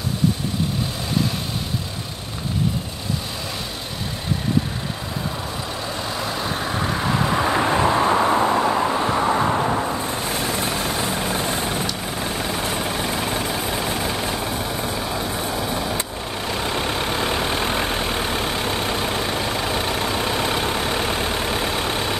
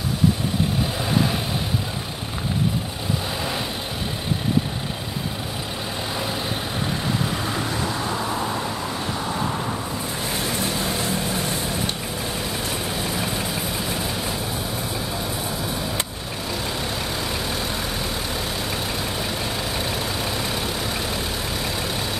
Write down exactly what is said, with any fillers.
(no speech)